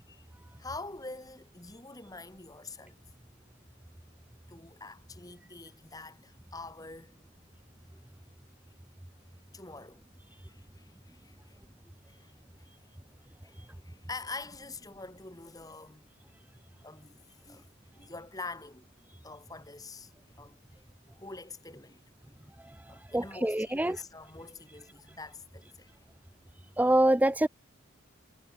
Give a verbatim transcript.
How will you remind yourself to actually take that hour tomorrow? I, I just want to know the um, uh, your planning uh, for this um, whole experiment uh, in a more Okay. serious, uh, more seriously. So that's the reason. Uh, that's a